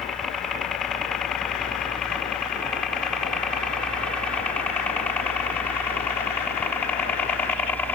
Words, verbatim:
(no speech)